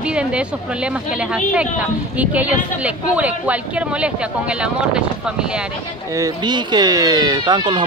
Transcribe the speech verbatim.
olviden de esos problemas que les afectan y que ellos le cure cualquier molestia con el amor de sus familiares. Eh, vi que estaban con los